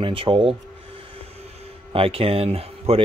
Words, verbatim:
inch hole. I can put